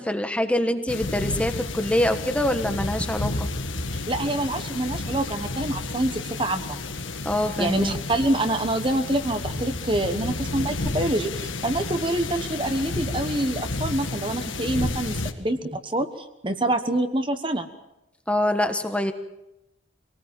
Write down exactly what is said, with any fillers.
في الحاجة اللي انتي بتدرسيها في الكلية او كده، ولا ملهاش علاقة؟ لا هي ملهاش ملهاش علاقه، انا هتكلم على الساينس بصفه عامه. اه يعني مش فاهمك. هتكلم، انا انا زي ما قلت لك انا وضحت لك ان انا قسم مايكروبيولوجي. الميكروبيولوجي ده مش هيبقى ريليتد قوي للاطفال، مثلا لو انا كنت ايه مثلا استقبلت الاطفال من سبع سنين ل اتناشر سنه. اه لا، صغير.